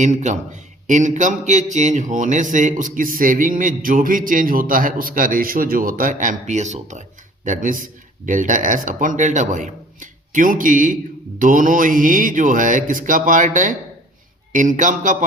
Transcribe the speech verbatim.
income income के change होने से उसकी सेविंग में जो भी चेंज होता है उसका रेशियो जो होता है एम पी एस होता है, that means delta S upon delta Y, क्योंकि दोनों ही जो है किसका पार्ट है, इनकम का पार्ट